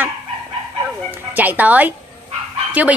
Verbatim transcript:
Chạy tới. Chứ bây